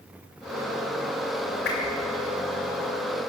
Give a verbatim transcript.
(no speech)